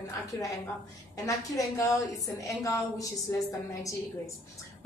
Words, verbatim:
an accurate angle. An accurate angle is an angle which is less than ninety degrees.